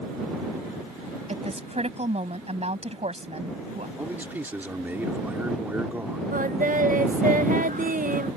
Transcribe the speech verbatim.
At this critical moment, a mounted horseman... All these pieces are made of iron wire gauze.